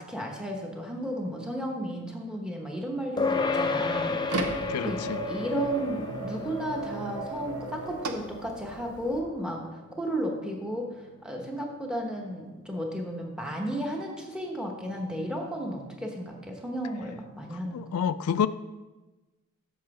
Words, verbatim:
특히 아시아에서도 한국은 뭐 성형민, 천국이네 막 이런 말들이 있잖아. 그렇지. 이런 누구나 다 성, 쌍꺼풀을 똑같이 하고 막 코를 높이고 생각보다는 좀 어떻게 보면 많이 하는 추세인 것 같긴 한데 이런 거는 어떻게 생각해? 성형을 막 많이 하는 거. 어, 그것